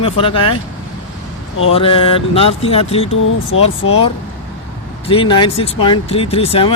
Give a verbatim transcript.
में फ़र्क आया है। और नॉर्थ किंग है three to four four three nine six point three three seven.